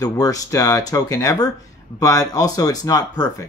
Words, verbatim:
the worst uh, token ever, but also it's not perfect.